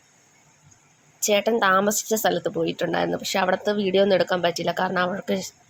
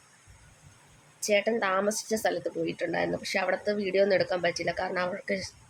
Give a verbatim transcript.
ചേട്ടൻ താമസിച്ച സ്ഥലത്ത് പോയിട്ടുണ്ടായിരുന്നു. പക്ഷെ അവിടുത്തെ വീഡിയോ ഒന്നും എടുക്കാൻ പറ്റിയില്ല, കാരണം അവർക്ക്